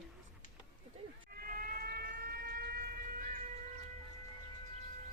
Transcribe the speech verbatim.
Ito yun.